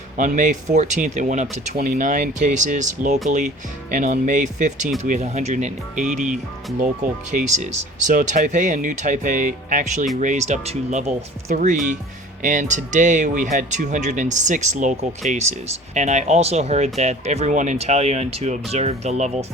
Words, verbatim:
On May fourteenth, it went up to twenty-nine cases locally, and on May fifteenth, we had one hundred eighty local cases. So Taipei and New Taipei actually raised up to level three, and today we had two hundred six local cases. And I also heard that everyone in Taoyuan to observe the level